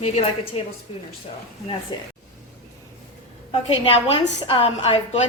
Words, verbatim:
maybe like a tablespoon or so, and that's it. Okay, now once um, I've blended